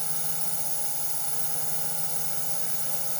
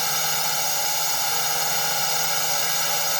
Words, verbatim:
(no speech)